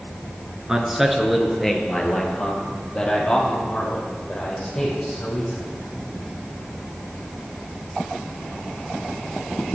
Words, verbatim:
On such a little thing my life hung, that I often marvel that I escaped so easily.